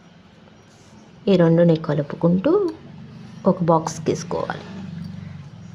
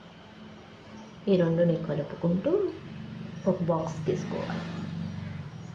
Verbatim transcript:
ఈ రెండుని కలుపుకుంటూ ఒక బాక్స్కి వేసుకోవాలి.